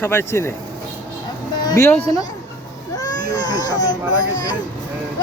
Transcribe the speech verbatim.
সবাই চেনে। বিয়ে হয়েছে না? বিয়ে হয়েছে, স্বামী মারা গেছে।